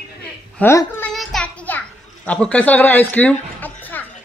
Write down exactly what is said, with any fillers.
हाँ? आपको कैसा लग रहा है आइसक्रीम?